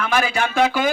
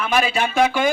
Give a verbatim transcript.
हमारे जनता को